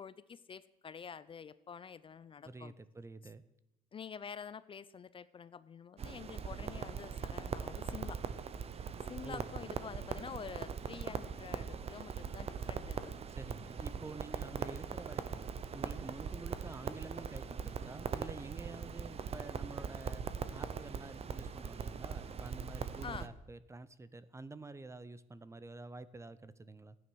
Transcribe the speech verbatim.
இப்போதைக்கு சேஃப் கிடையாது. எப்ப வேணா எது வேணா நடக்கும். புரியுது, புரியுது. நீங்க வேற எதனா பிளேஸ் வந்து ட்ரை பண்ணுங்க அப்படின்னும்போது, எங்களுக்கு உடனே வந்து சடனா வந்து சிம்லா. ஓ! சிம்லாவுக்கும் இதுக்கும் வந்து பார்த்தீங்கன்னா, ஒரு மூன்று நூறு கிலோமீட்டர்ஸ் தான் டிஃப்ரெண்ட் இருக்கு. சரி. இப்போ நீங்க அங்க இருக்கிற வரைக்கும், உங்களுக்கு முழுக்க முழுக்க ஆங்கிலமே கைக்குத்தா? இல்ல எங்கேயாவது இப்ப நம்மளோட ஆப்புகள்லாம் இருக்கு யூஸ் பண்ணுவோம் இல்லைங்களா? இப்ப அந்த மாரி ஆ. கூகுள் ஆப்பு, டிரான்ஸ்லேட்டர் அந்த மாரி ஏதாவது யூஸ் பண்ற மாரி ஒரு வாய்ப்பு ஏதாவது கிடைச்சதுங்களா?